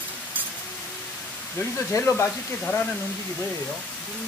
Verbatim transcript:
여기서 제일로 맛있게 잘하는 음식이 뭐예요?